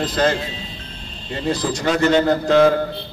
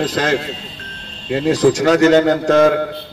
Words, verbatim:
साहेब यांनी सूचना दिल्यानंतर